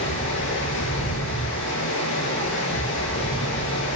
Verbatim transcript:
(no speech)